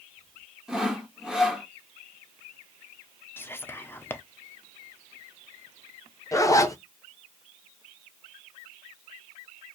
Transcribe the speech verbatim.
What's this guy up to?